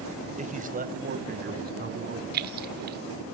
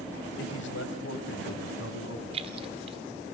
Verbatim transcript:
If he's left work and goes down to work,